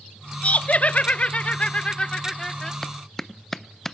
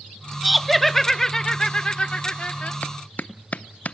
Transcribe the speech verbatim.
(no speech)